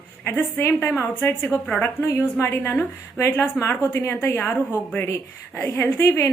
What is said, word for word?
At the same time outside ಸಿಗೋ ಪ್ರಾಡಕ್ಟ್ನು use ಮಾಡಿ ನಾನು ವೆಯ್ಟ್ ಲಾಸ್ ಮಾಡ್ಕೋತೀನಿ ಅಂತ ಯಾರು ಹೋಗಬೇಡಿ. Healthy way